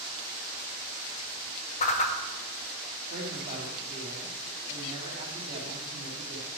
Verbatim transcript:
Very much like it. We never have to get to make it.